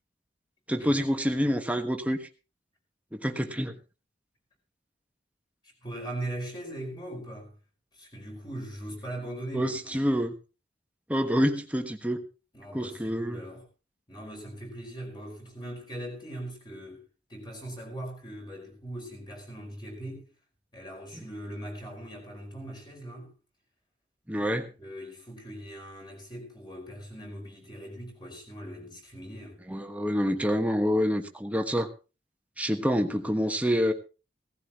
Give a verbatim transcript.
Peut-être pas aussi gros que Sylvie, mais on fait un gros truc. Et t'inquiète plus. Je pourrais ramener la chaise avec moi ou pas? Parce que du coup, j'ose pas l'abandonner Ouais, si tu maintenant. veux, ouais. Ah bah oui, tu peux, tu peux. Je Non, bah pense c'est cool que... alors. Non, bah ça me fait plaisir. Bon, faut trouver un truc adapté, hein, parce que t'es pas sans savoir que bah, du coup, c'est une personne handicapée. Elle a reçu le, le macaron il y a pas longtemps, ma chaise, là. Donc, Ouais. euh, il faut qu'il y ait un accès pour euh, personnes à mobilité réduite, quoi. Sinon, elle va être discriminée, hein. Ouais, ouais, ouais, non, mais carrément, ouais, ouais, non, faut qu'on regarde ça. Je sais pas, on peut commencer... euh,